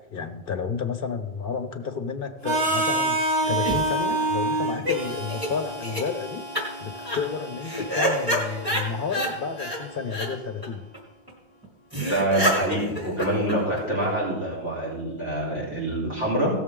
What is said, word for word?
يعني أنت لو أنت مثلًا المهارة ممكن تاخد منك مثلًا تلاتين ثانية، لو أنت معاك ال المصارع الورقة دي بتقدر إن أنت تعمل ال المهارة بعد عشرين ثانية بدل تلاتين. ده ده حقيقي، وكمان لو خدت معاها ال ال الحمرا